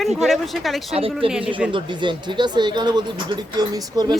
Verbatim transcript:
ঘরে বসে কালেকশনগুলো নিয়ে নেবেন। সুন্দর ডিজাইন, ঠিক আছে? এই কারণে বলতে ভিডিওটি কেউ মিস করবেন